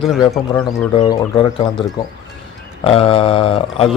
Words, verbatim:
வேப்பமரம் நம்மளோட ஒன்றரை கலந்துருக்கும். அது